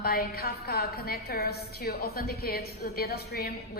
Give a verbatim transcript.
by Kafka connectors to authenticate the data stream